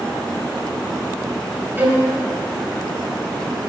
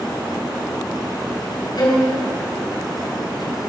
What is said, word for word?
(no speech)